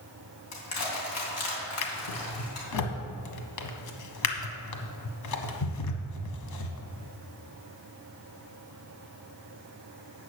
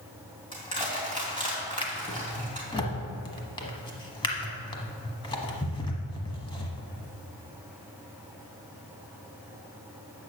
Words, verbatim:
(no speech)